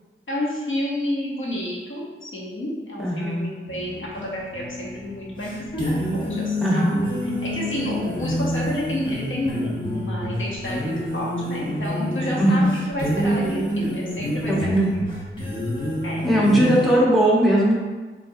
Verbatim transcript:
É um filme bonito, sim, é um Aham. filme bem a fotografia é sempre muito belíssima, a direção é que assim, o o Scorsese ele tem ele tem um uma identidade muito forte, né, então tu já sabe o que que tu vai esperar daquele filme, ele sempre vai ser bom. Entendi. É. É um diretor bom mesmo.